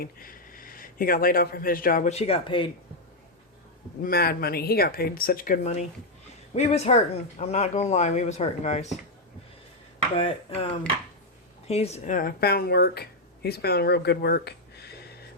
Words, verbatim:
He got laid off from his job, which he got paid mad money. He got paid such good money. We was hurting. I'm not gonna lie, we was hurting, guys. But um, he's uh, found work. He's found real good work.